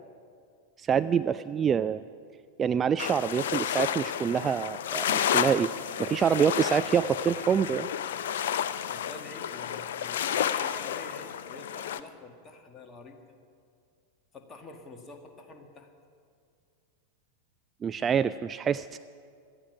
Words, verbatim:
ساعات بيبقى فيه يعني معلش عربيات الإسعاف مش كلها مش كلها إيه مفيش عربيات إسعاف فيها خطين حمر يعني. الاحمر بتاعها ده العريض ده، خط احمر في نصها وخط احمر من تحت. مش عارف، مش حاسس